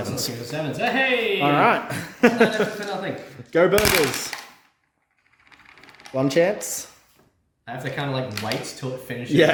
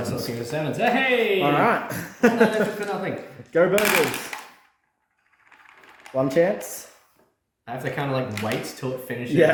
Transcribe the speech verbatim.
Let's see what sounds. Hey! All right. Not that effort for nothing. Go Burgers. One chance. I have to kind of like wait till it finishes. Yeah.